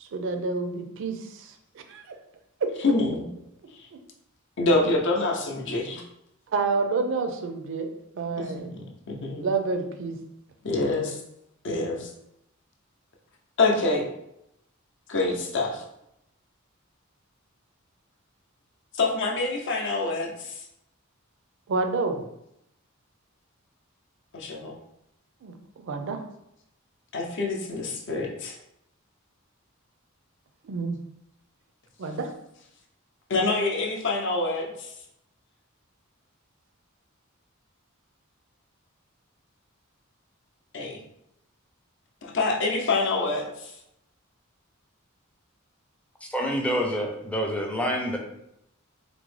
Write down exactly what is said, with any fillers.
so that there will be peace. There'll be a donor subject. I don't know subject. Love and peace. Yes, yes. Okay, great stuff. So, my any final words? Wado. Sure. Wada. I feel it's in the spirit. Mm. Wada. No, no, any final words? Hey. Papa, any final words? For me, there was a there was a line that